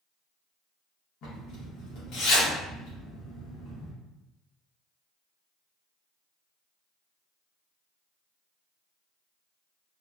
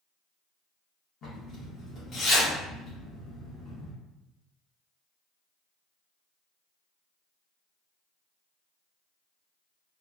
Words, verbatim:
(no speech)